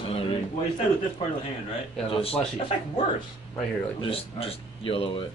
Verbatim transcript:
Oh, really? Well, you said with this part of the hand, right? Yeah, just, fleshy. That's like worse. Right here, like just, that. Just right. YOLO it.